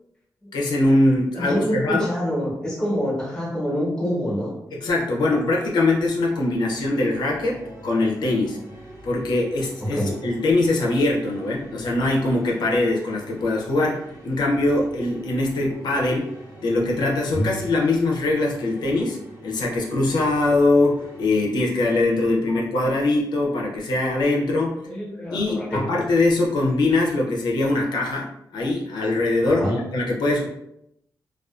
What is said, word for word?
que es en un algo Nunca he cerrado. escuchado, es como, ajá, como en un cubo, ¿no? Exacto, bueno, prácticamente es una combinación del racket con el tenis, porque es, Ok, es- el tenis es abierto, ¿no ve? O sea, no hay como que paredes con las que puedas jugar. En cambio, el- en este pádel, de lo que trata son casi las mismas reglas que el tenis. El saque es cruzado, eh, tienes que darle dentro del primer cuadradito para que sea adentro. Y ok, aparte de eso, combinas lo que sería una caja ahí alrededor, ajá. con la que puedes